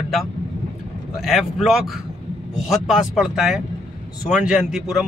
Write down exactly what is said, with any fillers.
अड्डा। F block बहुत पास पड़ता है, स्वर्ण जयंतीपुरम